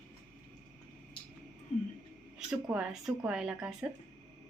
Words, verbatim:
सुकवा सुकवायला का असं